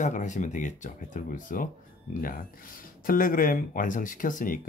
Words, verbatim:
시작을 하시면 되겠죠. 배틀볼스. 자, 텔레그램 완성시켰으니까